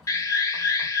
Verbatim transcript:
(no speech)